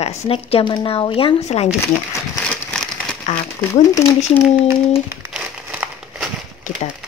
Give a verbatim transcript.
Snack zaman now yang selanjutnya aku gunting di sini. Kita